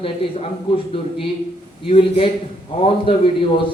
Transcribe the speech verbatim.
that is Ankush Durgi. You will get all the videos